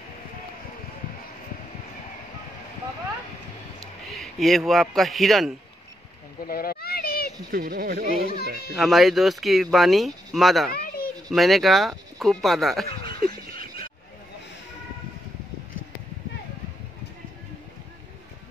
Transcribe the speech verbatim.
ये हुआ आपका हिरन। हमको लग रहा हमारी दोस्त की बानी मादा, मैंने कहा खूब पादा।